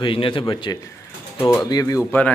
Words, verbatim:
भेजने थे बच्चे, तो अभी अभी ऊपर